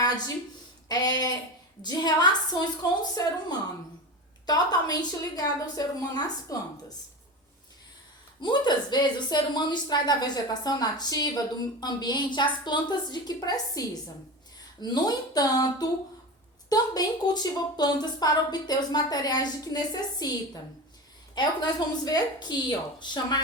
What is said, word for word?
é, de relações com o ser humano, totalmente ligada ao ser humano às plantas. Muitas vezes o ser humano extrai da vegetação nativa do ambiente as plantas de que precisa. No entanto, também cultiva plantas para obter os materiais de que necessita. É o que nós vamos ver aqui, ó, chamar